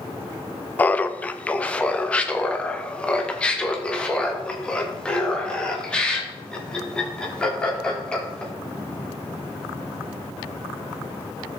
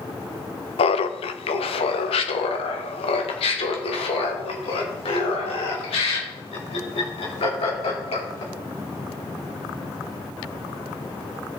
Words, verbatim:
I don't need no fire starter. I can start the fire with my bare hands.